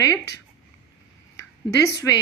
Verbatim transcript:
it this way.